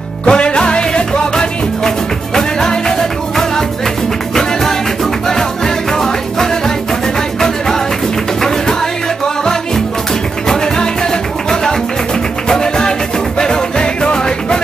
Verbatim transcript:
Con el aire tu abanico, con el aire de tu volante, con el aire tu pelo negro, ay, con el aire, con el aire, con el aire, con el aire tu abanico, con el aire de tu volante, con el aire tu pelo negro, ay, con